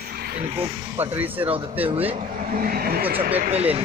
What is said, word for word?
इनको पटरी से रौंदते हुए उनको चपेट में ले लिया।